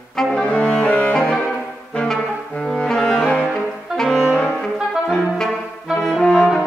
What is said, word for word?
(no speech)